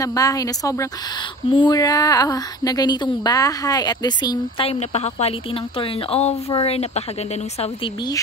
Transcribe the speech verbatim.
na bahay na sobrang mura uh, na ganitong bahay. At the same time, napaka-quality ng turnover, napakaganda ng subdivision.